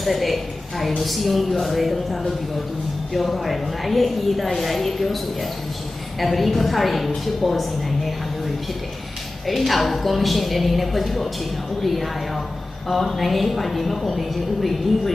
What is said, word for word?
သက်တဲ့အားတွေကိုစီယုံပြီးတော့အလွယ်သုံးစားလုပ်ပြီးတော့သူပြောသွားတယ်ပေါ့နော်အဲ့ဒီအရေးသားရရေးပြောဆိုရဆိုရှင်အဲပရိပခတွေကိုဖြစ်ပေါ်စေနိုင်တဲ့ဟာမျိုးတွေဖြစ်တယ်အဲ့ဒီဟာကိုကော်မရှင်အနေနဲ့ဖွဲ့စည်းပုံအခြေခံဥပဒေရအောင်အော်နိုင်ငံရေးပါတီမှပုံနေခြင်းဥပဒေနည်း